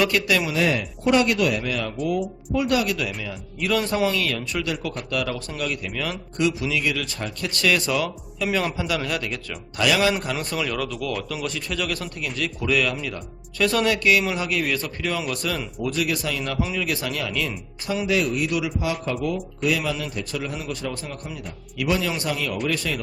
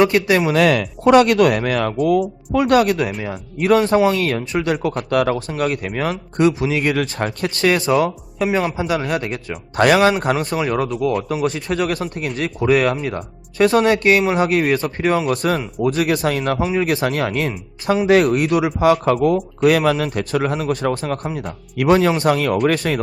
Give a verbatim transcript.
그렇기 때문에 콜하기도 애매하고 홀드하기도 애매한 이런 상황이 연출될 것 같다라고 생각이 되면 그 분위기를 잘 캐치해서 현명한 판단을 해야 되겠죠. 다양한 가능성을 열어두고 어떤 것이 최적의 선택인지 고려해야 합니다. 최선의 게임을 하기 위해서 필요한 것은 오즈 계산이나 확률 계산이 아닌 상대의 의도를 파악하고 그에 맞는 대처를 하는 것이라고 생각합니다. 이번 영상이 어그레션이